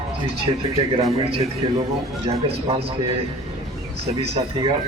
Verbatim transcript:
इस क्षेत्र के ग्रामीण क्षेत्र के लोगों, जागर्स पाल्स के सभी साथीगण